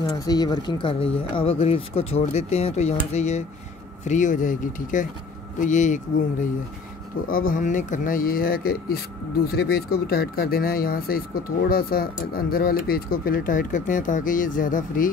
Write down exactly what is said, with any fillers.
यहाँ से ये वर्किंग कर रही है। अब अगर इसको छोड़ देते हैं तो यहाँ से ये फ्री हो जाएगी, ठीक है। तो ये एक घूम रही है। तो अब हमने करना ये है कि इस दूसरे पेज को भी टाइट कर देना है। यहाँ से इसको थोड़ा सा अंदर वाले पेज को पहले टाइट करते हैं ताकि ये ज़्यादा फ्री